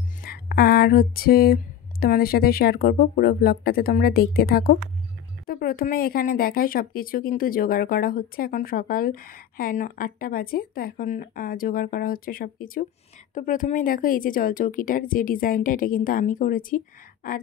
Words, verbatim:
আর হচ্ছে তোমাদের সাথে শেয়ার করব, পুরো ব্লগটাতে তোমরা দেখতে থাকো। তো প্রথমে এখানে দেখাই সব কিছু কিন্তু জোগাড় করা হচ্ছে। এখন সকাল হ্যাঁ আটটা বাজে, তো এখন জোগাড় করা হচ্ছে সব কিছু। তো প্রথমেই দেখো এই যে জলচৌকিটার যে ডিজাইনটা, এটা কিন্তু আমি করেছি। আর